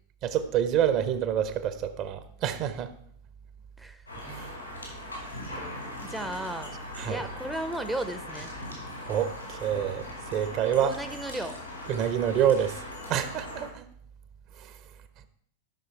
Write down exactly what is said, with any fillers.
やちょっと意地悪なヒントの出し方しちゃったなじゃあ、はい、いやこれはもう量ですね。 OK、 正解はうなぎの量うなぎの量です